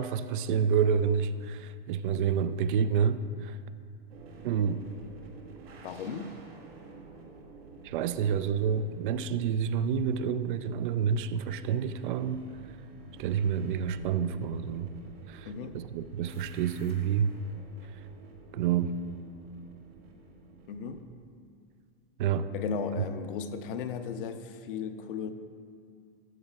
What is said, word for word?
was passieren würde, wenn ich, wenn ich mal so jemandem begegne. Hm. Warum? Ich weiß nicht, also so Menschen, die sich noch nie mit irgendwelchen anderen Menschen verständigt haben, stelle ich mir mega spannend vor. Also, mhm. das, das verstehst du irgendwie. Genau. Mhm. Ja. Ja, genau. Ähm, Großbritannien hatte sehr viel Kolonien.